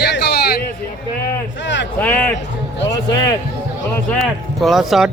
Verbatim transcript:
सोळा साठ सोळा साठ